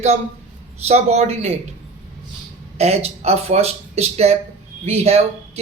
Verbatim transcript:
become subordinate. As a first step, we have